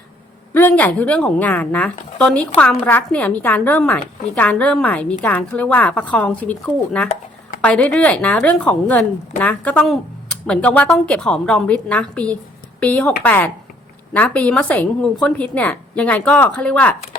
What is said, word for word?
เรื่องใหญ่คือเรื่องของงานนะตอนนี้ความรักเนี่ยมีการเริ่มใหม่มีการเริ่มใหม่มีการเขาเรียกว่าประคองชีวิตคู่นะไปเรื่อยๆนะเรื่องของเงินนะก็ต้องเหมือนกับว่าต้องเก็บหอมรอมริบนะปีปีหกแปดนะปีมะเสงงูพ่นพิษเนี่ยยังไงก็เขาเรียกว่า